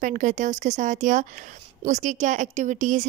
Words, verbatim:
spend करते हैं उसके साथ, या उसकी क्या एक्टिविटीज़